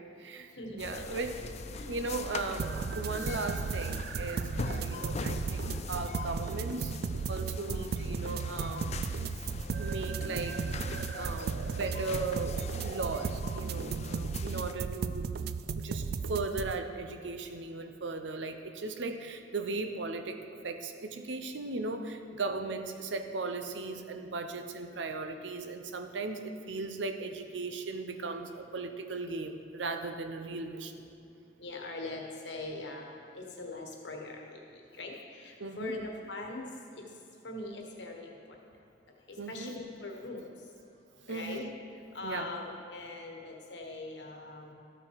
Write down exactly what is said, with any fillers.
Yeah, with you know, um, one last thing is that you know I think our governments also need to you know um, make like um, better laws, you know, um, in order to just further our education even further. Like it's just like the way politics affects education, you know, governments set policies and budgets and priorities, and sometimes it feels like education becomes a political game rather than a real mission. Mm-hmm. Mm-hmm. Mm-hmm. Yeah.